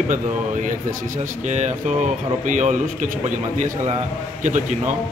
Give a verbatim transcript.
επίπεδο η έκθεσή σας και αυτό χαροποιεί όλους και τους επαγγελματίες αλλά και το κοινό.